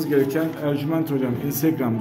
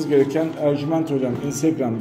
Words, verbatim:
gereken Ercüment Hocam Instagram